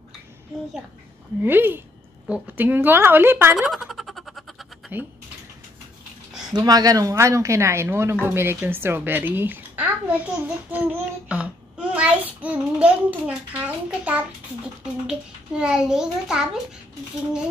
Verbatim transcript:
Iya. Eh, oh, tingin ko nga uli. Paano? Ay. Gumaganong ka nung kinain mo nung bumili kong strawberry. Ako, tigitingin. Oh. Yung ice cream din, kinakain ko. Tapos tigitingin. Naligo. Tapos tigitingin.